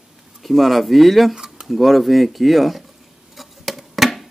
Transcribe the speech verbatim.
Que maravilha. Agora eu venho aqui, ó.